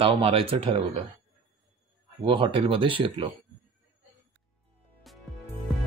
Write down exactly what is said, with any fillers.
ताव मारायचं ठरवलं व हॉटेलमध्ये शिरलो.